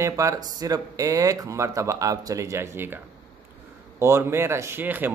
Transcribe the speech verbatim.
पर सिर्फ एक मरतबा आप चले जाइएगा और मेरा शेख